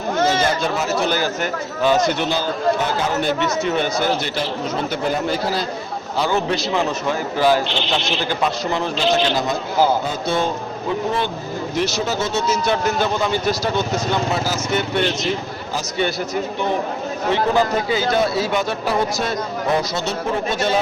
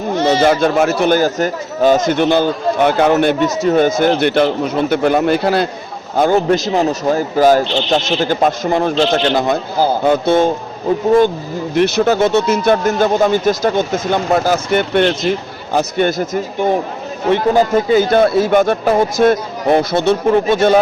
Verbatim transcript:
যার যার বাড়ি চলে গেছে, সিজনাল কারণে বৃষ্টি হয়েছে যেটা শুনতে পেলাম। এখানে আরো বেশি মানুষ হয়, প্রায় চারশো থেকে পাঁচশো মানুষ বেচা কেনা হয়। তো ওই পুরো দৃশ্যটা গত তিন চার দিন যাবত আমি চেষ্টা করতেছিলাম, বাট আজকে পেরেছি, আজকে এসেছি। তো ওই কোণা থেকে এইটা এই বাজারটা হচ্ছে সদরপুর উপজেলা